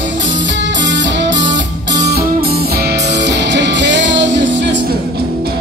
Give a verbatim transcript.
(no speech)